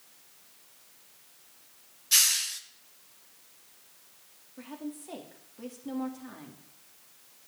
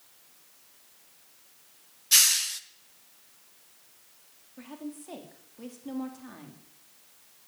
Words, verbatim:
For heaven's sake, waste no more time.